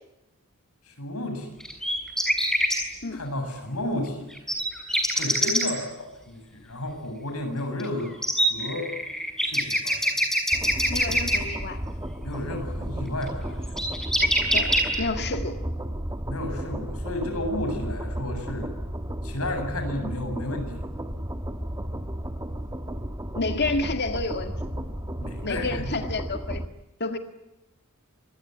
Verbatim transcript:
是物体。看到什么物体会真的跑出去？然后火锅店没有任何事情发生，没有任何意外，没有任何意外发生，对，没有事故，没有事故。所以这个物体来说是其他人看见没有没问题，每个人看见都有问题，每个人看见都会都会。